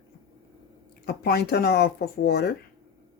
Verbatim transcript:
a pint and a half of water,